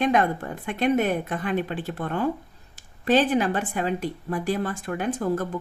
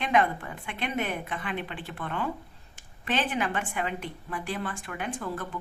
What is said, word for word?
செகண்டாவது second Kahani படிக்க போகிறோம். Page number seventy. மத்தியமா students, உங்கள் புக்